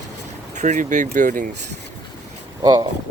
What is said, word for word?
Pretty big buildings. Oh.